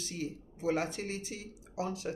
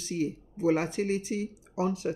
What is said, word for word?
See volatility, uncertainty.